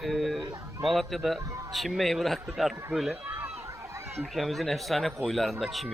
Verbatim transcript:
e, Malatya'da çimmeyi bıraktık artık böyle. Ülkemizin efsane koylarında çimi